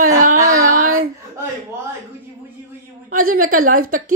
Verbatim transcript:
यार यार अरे वाह गुजी गुजी गुजी आज मैं का लाइव तक